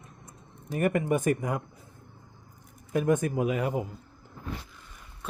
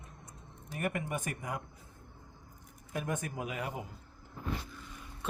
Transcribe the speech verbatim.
นี่ก็เป็นเบอร์สิบนะครับเป็นเบอร์สิบหมดเลยครับผม